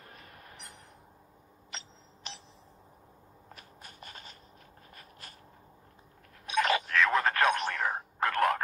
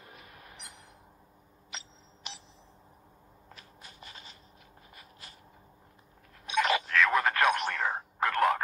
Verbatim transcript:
You were the jump leader. Good luck.